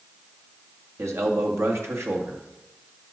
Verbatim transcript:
His elbow brushed her shoulder.